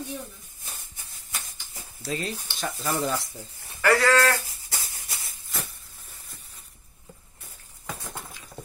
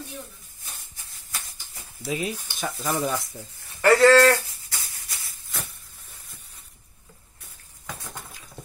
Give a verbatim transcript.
দেখি সামনে ধরে আসতে এই যে